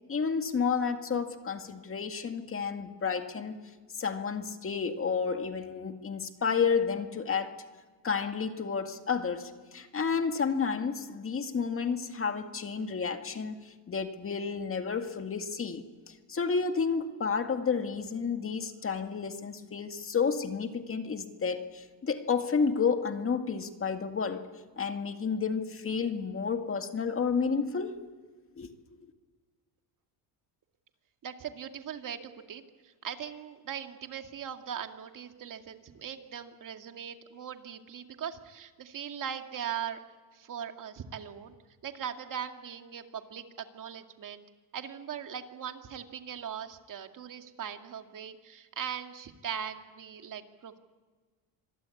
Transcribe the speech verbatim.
Even small acts of consideration can brighten someone's day or even inspire them to act kindly towards others. And sometimes these moments have a chain reaction that we'll never fully see. So, do you think part of the reason these tiny lessons feel so significant is that they often go unnoticed by the world and making them feel more personal or meaningful? That's a beautiful way to put it. I think the intimacy of the unnoticed lessons make them resonate more deeply because they feel like they are for us alone, like rather than being a public acknowledgement. I remember like once helping a lost uh, tourist find her way, and she thanked me like